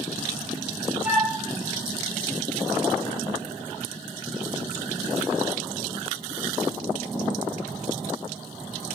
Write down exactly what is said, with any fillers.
(no speech)